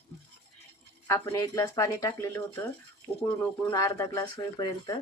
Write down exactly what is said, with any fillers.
आपण एक ग्लास पाणी टाकलेलं होतं, उकळून उकळून अर्धा ग्लास होईपर्यंत